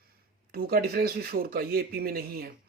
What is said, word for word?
To का difference भी four का, ये एपी में नहीं है।